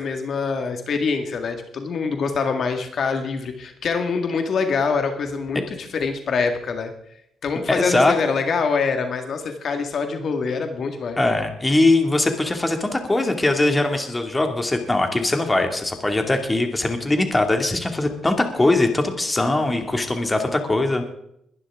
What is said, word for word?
mesma experiência, né? Tipo, todo mundo gostava mais de ficar livre, porque era um mundo muito legal, era uma coisa muito diferente pra época, né? Então fazer as coisas era Exato. legal? Era, mas nossa, ficar ali só de rolê era bom demais. É, e você podia fazer tanta coisa que às vezes geralmente nos outros jogos você, não, aqui você não vai, você só pode ir até aqui, você é muito limitado. Ali vocês tinham que fazer tanta coisa e tanta opção e customizar tanta coisa.